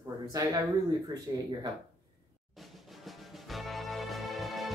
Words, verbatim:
supporters. I, I really appreciate your help.